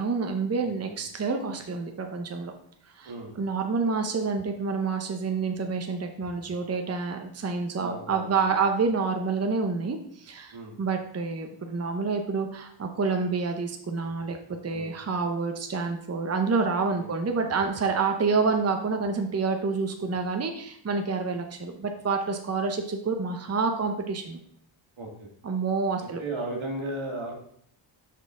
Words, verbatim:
అవును. MBA next level costly ఉంది ప్రపంచంలో. హ్మ్. నార్మల్ మాస్టర్స్ అంటే ఇప్పుడు మనం masters in information technology, data science అవ్ అవును. అవ్ అవి నార్మల్‌గానే ఉన్నాయి. హ్మ్. బట్ ఇప్పుడు నార్మల్‌గా ఇప్పుడు ఆహ్, కొలంబియా తీసుకున్నా, లేకపోతే హ్మ్. హార్వర్డ్, స్టాన్ఫోర్డ్ అందులో హ్మ్. రావనుకోండి. బట్ ఆహ్, సరే ఆ టియర్ వన్ గాకుండా కనీసం టియర్ టూ చూసుకున్నా గానీ మనకి అరవై లక్షలు బట్ వాటిలో స్కాలర్‌షిప్స్‌కి కూడా మహా కాంపిటీషన్. ఓకే. అమ్మో! అసలు. అంటే ఆ విధంగా